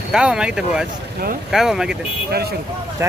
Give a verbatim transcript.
काय भाव मागितलं भाऊ आज? काय भाव मागितलं? चारशे रुपये.